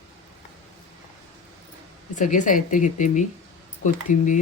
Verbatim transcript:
सगळे साहित्य घेते मी. कोथिंबीर,